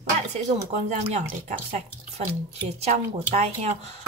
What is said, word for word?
Bạn sẽ dùng con dao nhỏ để cạo sạch phần phía trong của tai heo.